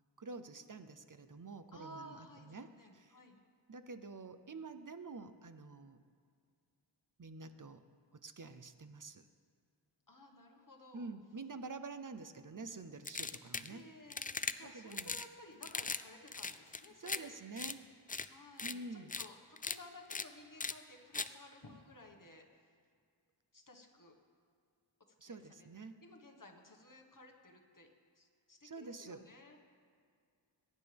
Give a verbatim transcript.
クローズしたんですけれども、コロナのああ、はい、後にね。残念。はい。だけど、今でもあの、みんなとお付き合いしてます。ああ、なるほど。うん、みんなバラバラなんですけどね、住んでる州とかはね。ええ、じゃあ、だけどもそれでやっぱり仲良くされてたんですね、そうでそれで。すね。はい。ちょっとうん。職場だけの人間関係プラスアルファぐらいで、親しくお付きそうで合いされ、すね。今現在も続かれてるって、す素敵そうです。ですよね。